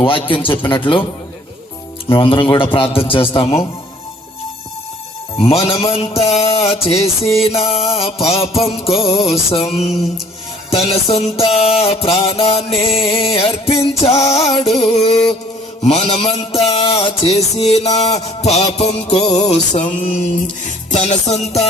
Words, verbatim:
వాక్యం చెప్పినట్లు మేమందరం కూడా ప్రార్థన చేస్తాము. మనమంతా చేసిన పాపం కోసం తన సొంత ప్రాణాన్నే అర్పించాడు. మనమంతా చేసిన పాపం కోసం తన సొంత